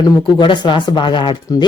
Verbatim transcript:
ముక్కు కూడా శ్వాస బాగా ఆడుతుంది.